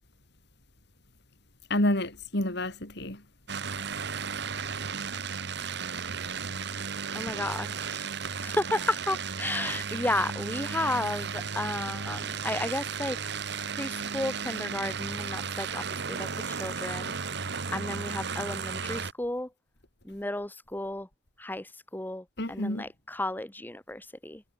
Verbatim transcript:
And then it's university. Oh my gosh. Yeah, we have, um, I, I guess, like, preschool, kindergarten, and that's, like, obviously, like, the children. And then we have elementary school, middle school, high school, mm-hmm. and then, like, college, university.